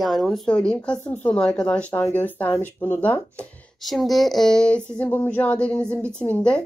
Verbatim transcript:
Yani onu söyleyeyim. Kasım sonu arkadaşlar göstermiş bunu da. Şimdi e, sizin bu mücadelenizin bitiminde